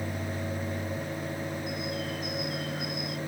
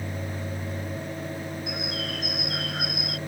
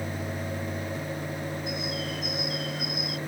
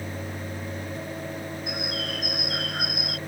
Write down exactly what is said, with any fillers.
(no speech)